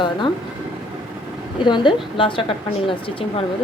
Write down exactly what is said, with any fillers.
தான் இது வந்து லாஸ்ட்டாக கட் பண்ணிடலாம் ஸ்டிச்சிங் பண்ணும்போது